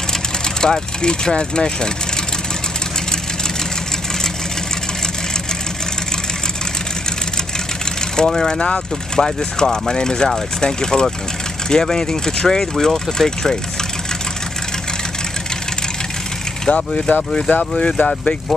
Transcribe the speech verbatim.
five-speed transmission. Call me right now to buy this car. My name is Alex. Thank you for looking. If you have anything to trade, we also take trades. w w w dot big boy